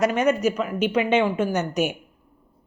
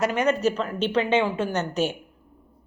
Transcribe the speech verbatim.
దాని మీద డిపెండ్ అయి ఉంటుంది అంతే.